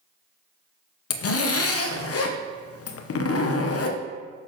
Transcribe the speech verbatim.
(no speech)